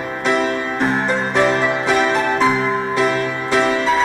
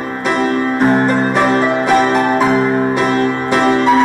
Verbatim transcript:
(no speech)